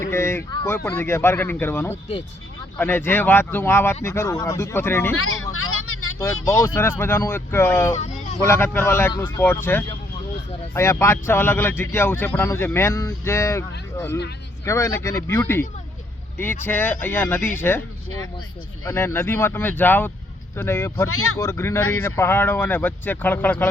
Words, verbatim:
કે કોઈ પણ જગ્યાએ બાર્ગેનિંગ કરવાનું. અને જે વાત જો હું આ વાતની કરું આ દૂધપથરીની, તો એક બહુ સરસ મજાનું એક મુલાકાત કરવા લાયકનું સ્પોટ છે. અહીંયા પાંચ છ અલગ અલગ જગ્યાઓ છે, પણ આનું જે મેન જે કહેવાય ને કે એની બ્યુટી એ છે અહીંયા નદી છે. અને નદીમાં તમે જાઓ તો ને એ ફરતી કોર ગ્રીનરી ને પહાડો અને વચ્ચે ખળખળ ખળ